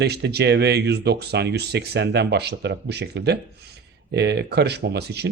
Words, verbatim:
İşte C V yüz doksan, yüz seksenden başlatarak bu şekilde e, karışmaması için